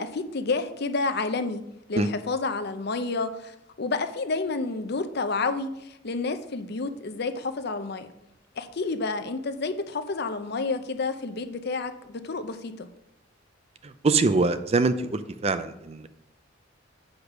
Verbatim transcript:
في اتجاه كده عالمي إمم. للحفاظ على المَيّة، وبقى في دايمًا دور توعوي للناس في البيوت إزاي تحافظ على المَيّة. احكِ لي بقى أنت إزاي بتحافظ على المَيّة كده في البيت بتاعك بطرق بسيطة؟ بُصّي، هو زي ما أنتِ قُلتِ فعلًا إن